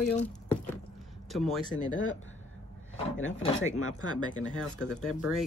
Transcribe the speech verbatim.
oil to moisten it up. And I'm gonna take my pot back in the house because if that breaks,